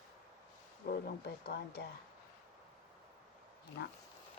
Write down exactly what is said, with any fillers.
โรยลงไปก่อนจ้ะเนาะ